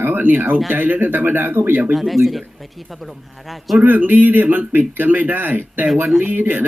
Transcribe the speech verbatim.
เอาเนี่ยเอาใจแล้วธรรมดาก็ไม่อยากไปยุ่งเลยเพราะเรื่องนี้เนี่ยมันปิดกันไม่ได้แต่วันนี้เนี่ย